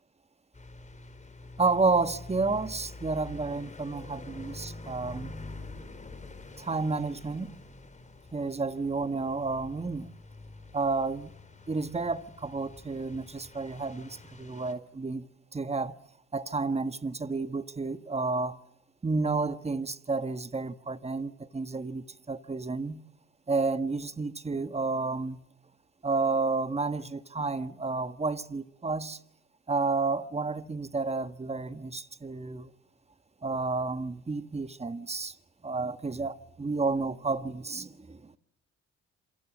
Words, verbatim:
Uh, well, skills that I've learned from my hobbies, um, time management, because as we all know, uh, mainly, uh, it is very applicable to not just for your hobbies, but your work, be, to have a time management to be able to uh, know the things that is very important, the things that you need to focus on, and you just need to um, uh, manage your time uh, wisely. Plus, uh, one of the things that I've learned is to um, be patient because uh, we all know hobbies